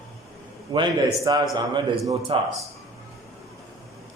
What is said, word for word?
when there is tax and when there is no tax.